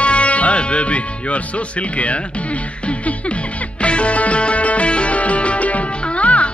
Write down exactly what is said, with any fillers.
Hi baby, you are so silky, huh?